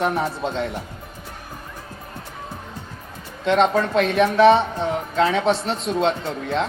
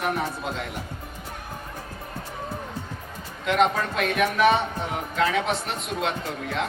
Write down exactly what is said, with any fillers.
नाच बघायला. तर आपण पहिल्यांदा गाण्यापासूनच सुरुवात करूया.